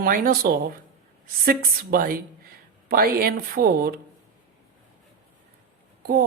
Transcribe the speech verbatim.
minus of six by pi n four